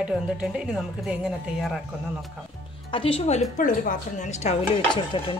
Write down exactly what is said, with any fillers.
വന്നിട്ടുണ്ട്. ഇനി നമുക്കിത് എങ്ങനെ തയ്യാറാക്കുമെന്ന് നോക്കാം. അത്യാവശ്യം വലുപ്പമുള്ളൊരു പാത്രം ഞാൻ സ്റ്റൗവിൽ വെച്ച് കൊടുത്തിട്ടുണ്ട്.